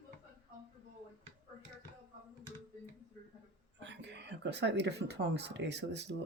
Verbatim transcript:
Okay, I've got slightly different tongs today, so this is a little